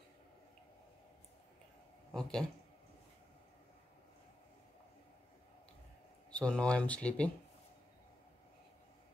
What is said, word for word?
Okay, so now I am sleeping.